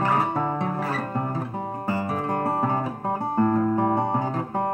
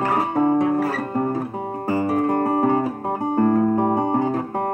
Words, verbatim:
(no speech)